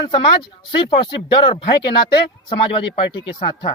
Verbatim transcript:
समाज सिर्फ और सिर्फ डर और भय के नाते समाजवादी पार्टी के साथ था।